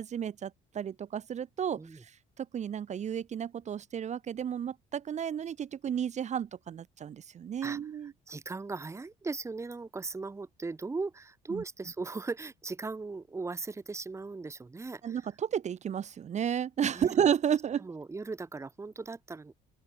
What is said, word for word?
始めちゃったりとかすると、うん。特になんか有益なことをしてるわけでも全くないのに、結局にじはんとかなっちゃうんですよあ、ね。時間が早いんですよね、なんかスマホって。どうどうんうん。うしてそう時間を忘れてしまうんでしょうね。あ、なんか溶けていきますよね。ね、しかも夜だからほんとだったら